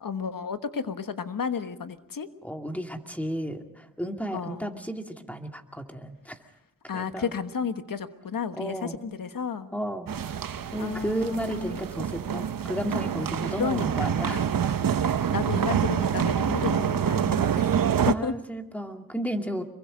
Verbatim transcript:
어머, 어떻게 거기서 낭만을 읽어냈지? 어, 우리 같이 응파, 어. 응답 시리즈를 많이 봤거든. 아, 그 그래서, 감성이 느껴졌구나, 우리의 어, 사진들에서. 어, 음, 그 아, 말을 들으니까 더 슬퍼. 그 감성이 거기서 묻어나는 거 아니야? 그러니까. 나도 이 말 들으니까 너무 슬퍼. 아, 슬퍼. 근데 이제